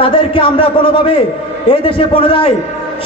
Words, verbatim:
তাদেরকে আমরা কোনোভাবে এই দেশে পুনরায়